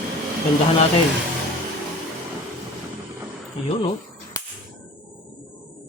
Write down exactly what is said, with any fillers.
Gandahan natin. Yun, no?